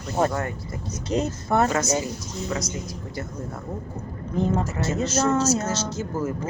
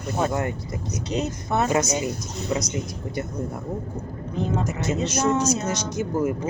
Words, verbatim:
Одягають такі браслетики, браслетик одягли на руку. Мимо такі, ну що, якісь книжки були,